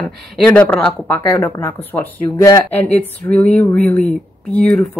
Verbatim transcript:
Ini udah pernah aku pakai, udah pernah aku swatch juga, and it's really really beautiful.